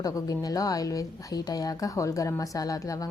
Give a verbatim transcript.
ఒక గిన్నెలో oil heat అయ్యాక హోల్ గరం మసాలా, లవంగ